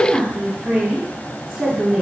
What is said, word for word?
Gently pray, said the lady.